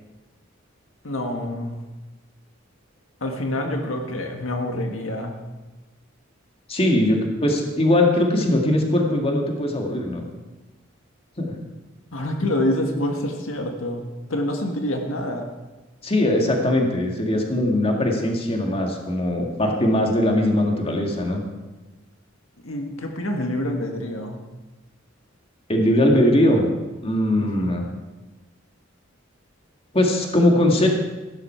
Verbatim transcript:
No, al final yo creo que me aburriría. Sí, yo- pues igual creo que si no tienes cuerpo, igual no te puedes aburrir, ¿no? Ahora que lo dices puede ser cierto, pero no sentirías nada. Sí, exactamente. Serías como una presencia nomás, como parte más de la misma naturaleza, ¿no? ¿Y qué opinas del libre albedrío? El libre albedrío. mm, pues como concepto.